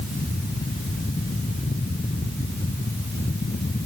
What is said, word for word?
(no speech)